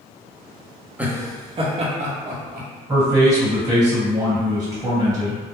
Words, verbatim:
Her face was the face of one who is tormented